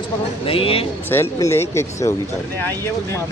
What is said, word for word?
नहीं है सेल्फ में ले कैसे होगी सर।